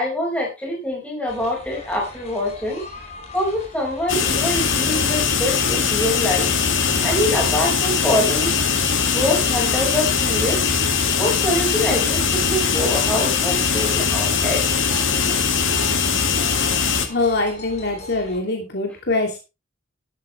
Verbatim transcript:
I was actually thinking about it after watching. How would someone even deal with this in real life? I mean, apart from calling ghost hunters or spirits, what solution exists if you go out for staying haunted? Oh, I think that's a really good question.